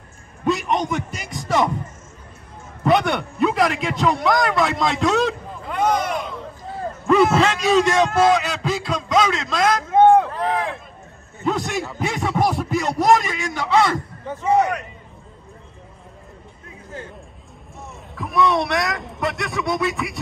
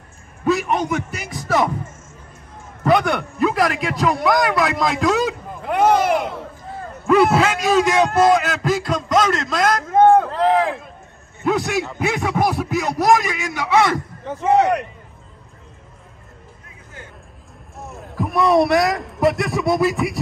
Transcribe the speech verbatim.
We overthink stuff. Brother, you got to get your mind right, my dude. Repent ye therefore and be converted, man. You see, he's supposed to be a warrior in the earth. That's right. Come on, man. But this is what we teach.